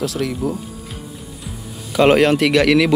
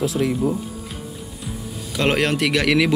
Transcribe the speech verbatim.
seratus ribu. Kalau yang tiga ini